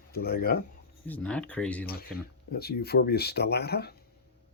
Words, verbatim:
that I got. He's not crazy looking. That's a Euphorbia stellata.